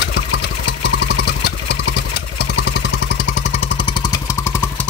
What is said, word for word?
(no speech)